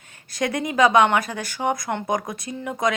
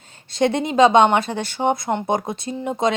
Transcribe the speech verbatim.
সেদিনই বাবা আমার সাথে সব সম্পর্ক ছিন্ন করে